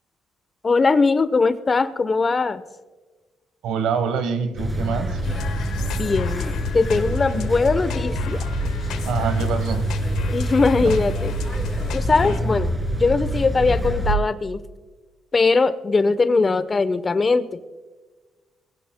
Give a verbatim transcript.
Hola amigo, ¿cómo estás? ¿Cómo vas? Hola, hola, bien, ¿y tú qué más? Bien, te tengo una buena noticia. Ajá, ¿qué pasó? Imagínate. Tú sabes, bueno, yo no sé si yo te había contado a ti, pero yo no he terminado académicamente.